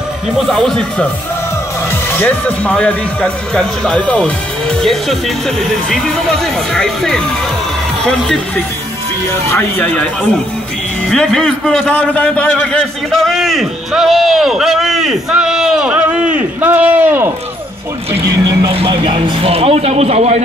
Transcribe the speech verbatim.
Die muss aussitzen. Jetzt, das Maja, die ist ganz, ganz schön alt aus. Jetzt schon sitzt sie mit den wie viel Nummer sind wir? dreizehn von siebzig. Eieiei, oh. Wir grüßen Bruder Tag mit einem drei vergesslichen Navi! Nao! Navi! Nao! Navi! Nao! Und beginnen nochmal ganz vorne. Oh, da muss auch einer.